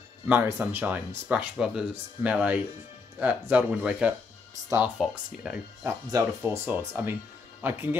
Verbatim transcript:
Mario Sunshine, Smash Brothers, Melee, uh, Zelda Wind Waker, Star Fox, you know, uh, Zelda Four Swords. I mean, I can get